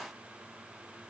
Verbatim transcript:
(no speech)